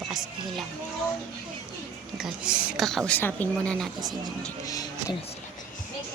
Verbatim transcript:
Bukas ilaw. Guys, kakausapin muna natin si Jingjing. Ito na sila.